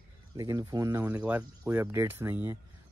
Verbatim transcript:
लेकिन फ़ोन न होने के बाद कोई अपडेट्स नहीं है।